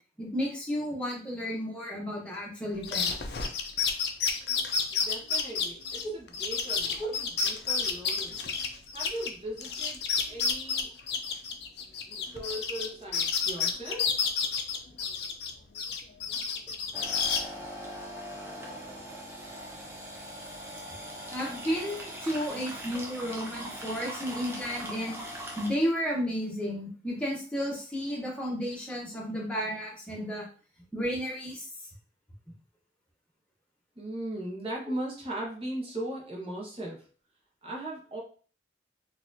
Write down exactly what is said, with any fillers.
It makes you want to learn more about the actual event. Definitely. It's a great one. It's a deeper learning. Have you visited any historical sites yourself? I've been to a few Roman forts in England and they were amazing. You can still see the foundations of the barracks and the granaries. Mm, that must have been so immersive. I have